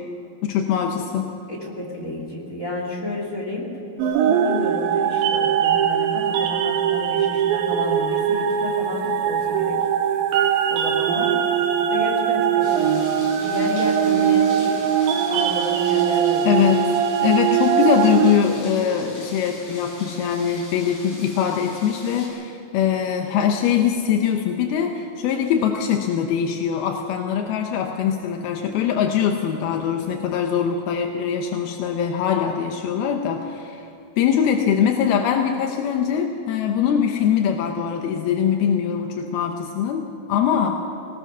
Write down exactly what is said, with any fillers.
Uçurtma Avcısı. E, çok etkileyiciydi. Yani şöyle söyleyeyim. Evet. Evet, çok güzel duyguyu e, şey yapmış yani belirtmiş, ifade etmiş ve e, her şeyi hissediyorsun. Bir de şöyle ki bakış açında değişiyor. Afganlara karşı, Afganistan'a karşı böyle acıyorsun, daha doğrusu ne kadar zorluklar yaşamışlar ve hala da yaşıyorlar da. Beni çok etkiledi. Mesela ben birkaç yıl önce e, bunun bir filmi de var, bu arada izledim mi bilmiyorum, Uçurtma Avcısı'nın, ama